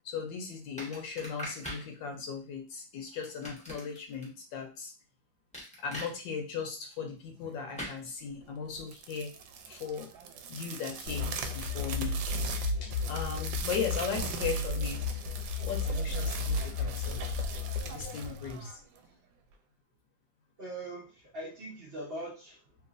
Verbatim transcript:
So this is the emotional significance of it. It's just an acknowledgement that I'm not here just for the people that I can see. I'm also here for you that came before me. Um, but yes, I'd like to hear from you. What's the emotional significance of this thing of race? Um, I think it's about